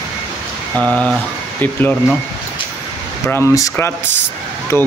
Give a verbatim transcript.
uh, fifth floor, no, from scratch to